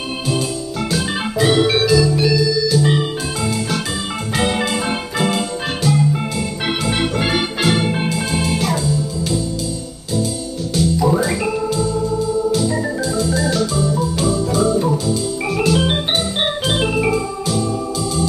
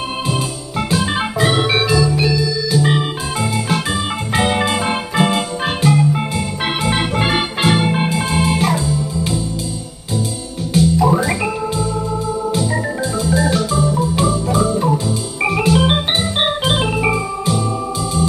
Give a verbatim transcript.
(no speech)